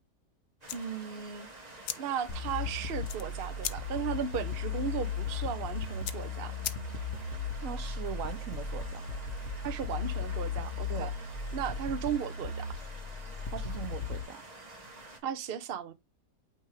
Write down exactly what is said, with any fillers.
嗯，那他是作家对吧？但他的本职工作不算完全的作家。他是完全的作家。他是完全的作家 OK。 那他是中国作家。他是中国作家。他写散文。